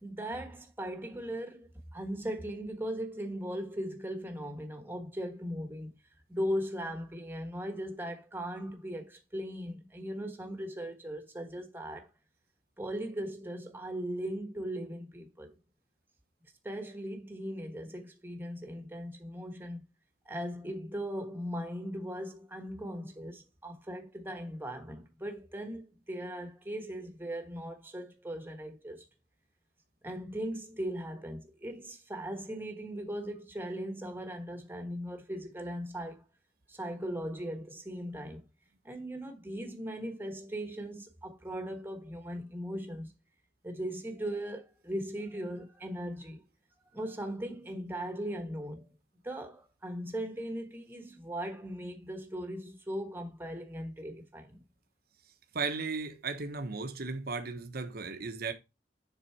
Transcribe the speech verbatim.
That's particular unsettling because it's involved physical phenomena, object moving, door slamming, and noises that can't be explained. And you know, some researchers suggest that polygasters are linked to living people, especially teenagers experience intense emotion as if the mind was unconscious affect the environment. But then there are cases where not such person exist and things still happens. It's fascinating because it challenges our understanding of physical and psych- psychology at the same time. And you know, these manifestations are product of human emotions, residual residual energy, or something entirely unknown. The uncertainty is what make the story so compelling and terrifying. Finally, I think the most chilling part is the is that